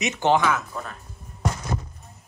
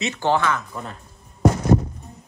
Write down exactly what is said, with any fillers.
ít có hàng con này.